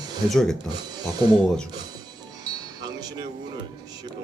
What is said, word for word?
해줘야겠다. 바꿔 먹어가지고. 당신의 운을